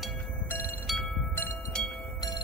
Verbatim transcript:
(no speech)